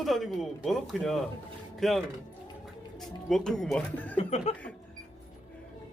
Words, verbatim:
도 아니고 워너크냐 그냥 워크구만.